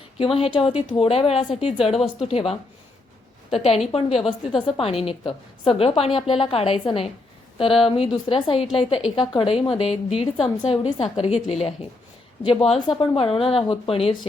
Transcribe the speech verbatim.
किंवा ह्याच्यावरती थोड्या वेळासाठी जड वस्तू ठेवा, तर त्यांनी पण व्यवस्थित असं पाणी निघतं. सगळं पाणी आपल्याला काढायचं नाही. तर मी दुसऱ्या साईडला इथं एका कढईमध्ये दीड चमचा एवढी साखर घेतलेली आहे. जे बॉल्स आपण बनवणार आहोत पनीरचे